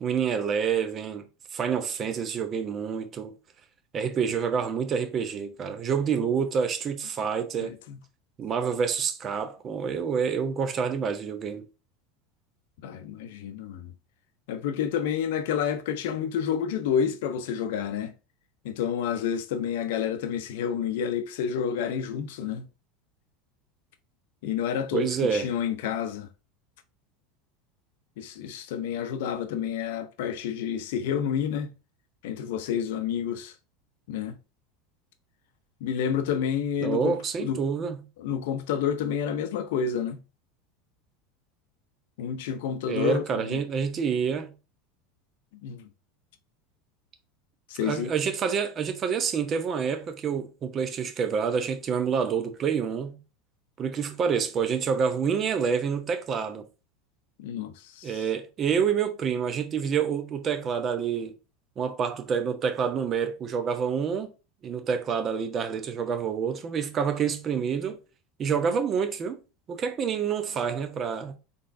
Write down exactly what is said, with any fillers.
Winning Eleven, Final Fantasy joguei muito. R P G, eu jogava muito R P G, cara. Jogo de luta, Street Fighter, Marvel versus. Capcom. Eu, eu gostava demais de videogame. Ah, imagina, mano. É porque também naquela época tinha muito jogo de dois pra você jogar, né? Então, às vezes também a galera também se reunia ali pra vocês jogarem juntos, né? E não era todos Pois que é. tinham em casa. Isso, isso também ajudava também a parte de se reunir, né? Entre vocês, os amigos, né? Me lembro também no, Oh, compu- sem do- dúvida. no computador também era a mesma coisa, né? Um tinha um Era, computador, cara, a gente, a gente ia. hum, vocês A, a iam. gente fazia, a gente fazia assim. Teve uma época que o, o PlayStation quebrado, a gente tinha um emulador do Play um. Por incrível que pareça, pô, a gente jogava o Winning Eleven no teclado. Nossa. É, eu e meu primo, a gente dividia o, o teclado ali, uma parte do, te- do teclado numérico jogava um, e no teclado ali das letras jogava outro, e ficava aquele espremido, e jogava muito, viu? O que é que o menino não faz, né, pra,